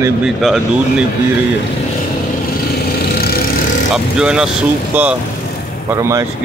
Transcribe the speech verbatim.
नहीं पीता, दूध नहीं पी रही है। अब जो है ना सूप का फरमाइश